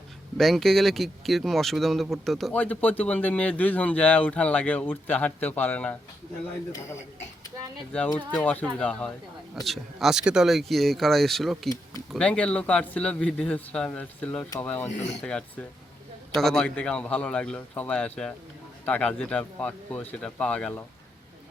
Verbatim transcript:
ব্যাংকে গেলে কি কিরকম অসুবিধার মধ্যে পড়তে হতো? ওই তো প্রতিবন্ধী মেয়ে দুইজন যায়, উঠান লাগে, উঠতে হাঁটতেও পারে না, যা উঠতে অসুবিধা হয়। আচ্ছা, আজকে তাহলে কি কারা এসেছিল? কি ব্যাংকের লোক আসছিল, বিডিও সাহেব আসছিল, সবাই অঞ্চল থেকে আসছে। টাকা দেখে আমার ভালো লাগলো, সবাই আসে, টাকা যেটা পাবো সেটা পাওয়া গেল।